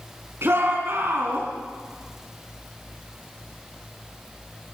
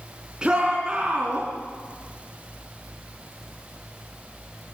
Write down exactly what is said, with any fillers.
Come out!